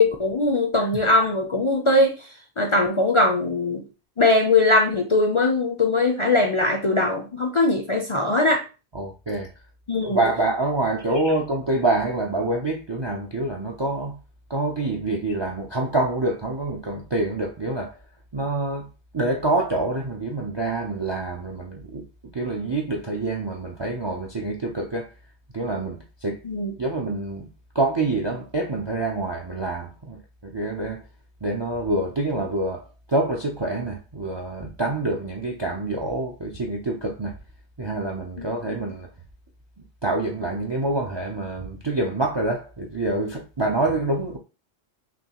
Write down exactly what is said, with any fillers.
cũng muôn tuần như ông rồi cũng muôn tí à, tầm cũng gần ba mươi lăm thì tôi mới tôi mới phải làm lại từ đầu, không có gì phải sợ hết á. Ok. Ừ. Bà bà ở ngoài chỗ công ty bà hay là bà quen biết chỗ nào kiểu là nó có có cái gì việc gì làm không công cũng được, không có cần tiền cũng được, kiểu là nó để có chỗ để mình kiểu mình ra mình làm rồi mình kiểu là giết được thời gian mà mình phải ngồi mình suy nghĩ tiêu cực á, kiểu là mình sẽ ừ. giống như mình có cái gì đó ép mình phải ra ngoài mình làm để để nó vừa trước nhất là vừa tốt cho sức khỏe này, vừa tránh được những cái cám dỗ cái suy nghĩ tiêu cực này, thứ hai là mình có thể mình tạo dựng lại những cái mối quan hệ mà trước giờ mình mất rồi đó, thì bây giờ bà nói đúng.